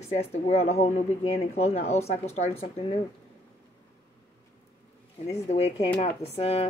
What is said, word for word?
Access the world, a whole new beginning, closing out old cycle, starting something new. And this is the way it came out. The sun,